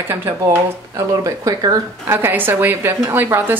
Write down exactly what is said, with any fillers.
come to a boil a little bit quicker. Okay, so we have definitely brought this